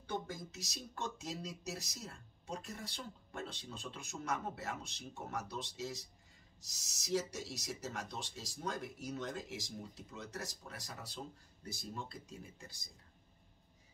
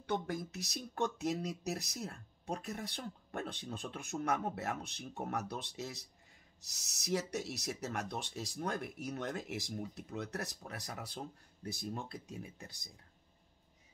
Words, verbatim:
ciento veinticinco tiene tercera. ¿Por qué razón? Bueno, si nosotros sumamos, veamos, cinco más dos es siete y siete más dos es nueve y nueve es múltiplo de tres. Por esa razón decimos que tiene tercera.